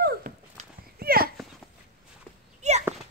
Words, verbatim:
Yeah. Yeah.